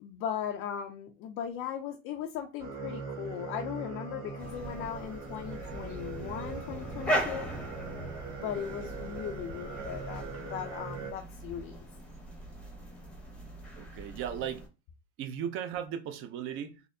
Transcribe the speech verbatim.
but um but yeah, it was it was something pretty cool. I don't remember because it went out in twenty twenty-one, twenty twenty-two, but it was really really good, that that um that series. Okay, yeah, like if you can have the possibility